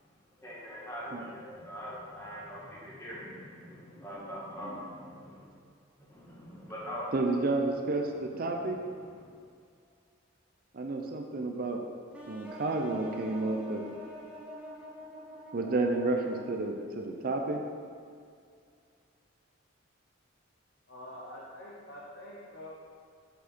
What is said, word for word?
So did y'all discuss the topic? I know something about um, Chicago came up, but was that in reference to the to the topic?